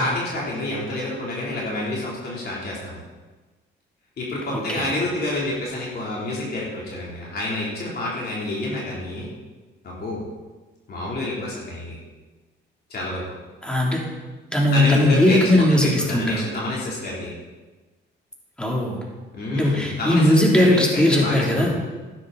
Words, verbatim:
Starting స్టార్టింగ్‌లో ఎంత లేదనుకున్నా గాని ఇలాగ మెలోడీ సాంగ్స్‌తోని స్టార్ట్ చేస్తాను. ఇప్పుడు కొత్తగా అనిరుద్ గారు అని చెప్పేసని కొ మ్యూజిక్ డైరెక్టర్ వచ్చారండి. ఆయన ఇచ్చిన పాటలు గాని, ఎయన్నా గాని అబ్బో! మామూలుగా లేవు అసలకి. చాలా వరకు. ఆ! అంటే తను తను అనిరుద్ ఏ గారికి రకమైన సాంగ్స్ మ్యూజిక్ ఎక్కువ ఇష్టముంటారు? కాంబినేషన్ 'తమన్ ఎస్ ఎస్' గారిది. ఓహ్! అంటే హ్మ్. ఈ 'తమన్ ఎస్ ఎస్' మ్యూజిక్ గారి డైరెక్టర్స్ పేరు చెప్పారు మ్యూజిక్ గదా!